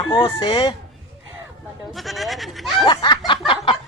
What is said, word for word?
Ako si... Madosir.